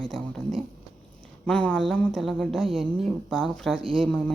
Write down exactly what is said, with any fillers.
అయితే ఉంటుంది. మనం అల్లము, తెల్లగడ్డ ఇవన్నీ బాగా ఫ్రెష్ ఏ